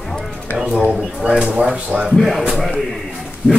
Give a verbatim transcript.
That was a whole random arc slap. Yeah, ready.